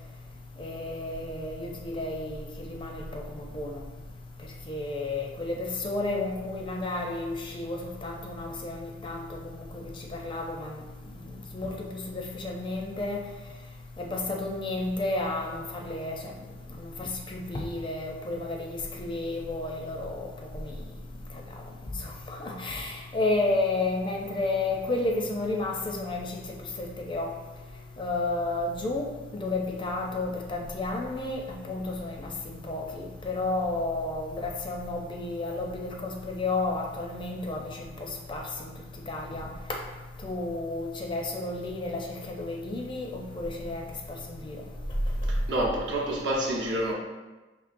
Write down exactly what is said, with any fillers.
E io ti direi che rimane il Pokémon buono, perché quelle persone con cui magari uscivo soltanto una sera ogni tanto, comunque che ci parlavo, ma molto più superficialmente, è bastato niente a non farle, cioè, a non farsi più vive, oppure magari gli scrivevo e loro proprio mi cagavano, insomma. E mentre quelle che sono rimaste sono le amicizie più strette che ho. Uh, giù dove ho abitato per tanti anni appunto sono rimasti in pochi, però grazie a un hobby, all'hobby del cosplay che ho attualmente ho amici un po' sparsi in tutta Italia. Tu ce l'hai solo lì nella cerchia dove vivi oppure ce l'hai anche sparsi in giro? No, purtroppo sparsi in giro no.